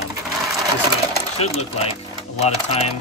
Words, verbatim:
This is what it should look like. A lot of times